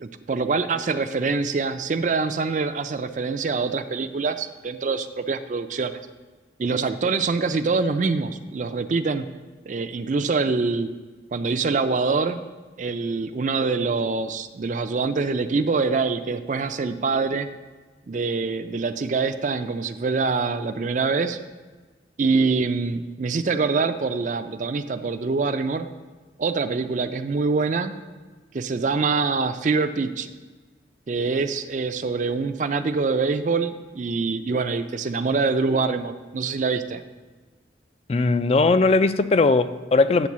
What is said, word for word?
Por lo cual hace referencia, siempre Adam Sandler hace referencia a otras películas dentro de sus propias producciones. Y los actores son casi todos los mismos, los repiten. Eh, incluso el, cuando hizo El Aguador, el, uno de los, de los ayudantes del equipo era el que después hace el padre de, de la chica esta en Como si fuera la primera vez. Y me hiciste acordar por la protagonista, por Drew Barrymore, otra película que es muy buena, que se llama Fever Pitch, que es eh, sobre un fanático de béisbol y, y bueno, y que se enamora de Drew Barrymore. No sé si la viste. Mm, No, no la he visto, pero ahora que lo